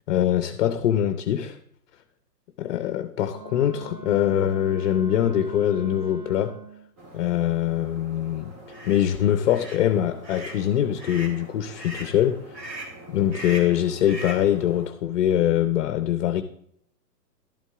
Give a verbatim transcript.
Heu, c'est pas trop mon kiff. Heu, par contre, heu, j'aime bien découvrir de nouveaux plats. Hem, mais je me force quand même à à cuisiner parce que du coup, je suis tout seul. Donc, heu, j'essaye pareil de retrouver, heu, bah, de varier